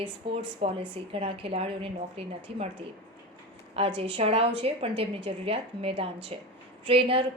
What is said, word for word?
Sports policy ઘણા ખેલાડીઓને નોકરી નથી મળતી. આજે શાળાઓ છે પણ તેમની જરૂરિયાત મેદાન છે. ટ્રેનર